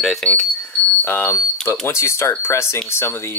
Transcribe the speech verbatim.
I think. Um, but once you start pressing some of these